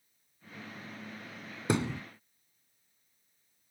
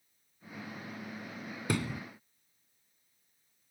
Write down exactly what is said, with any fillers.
(no speech)